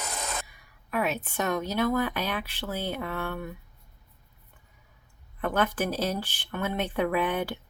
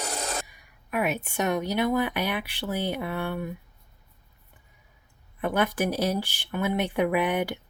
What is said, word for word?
All right, so you know what? I actually, um, I left an inch. I'm going to make the red